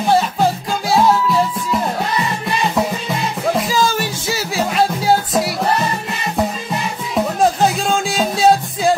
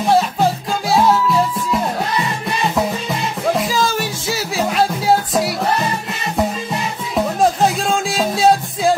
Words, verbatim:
الله يحفظكم يا بناتي رجاوي نجيبي مع بناتي وما غيروني نفسي